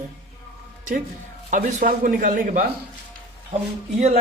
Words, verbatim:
ठीक। अब इस सवाल को निकालने के बाद हम ये